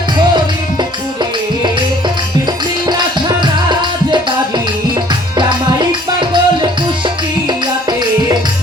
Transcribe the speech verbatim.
(no speech)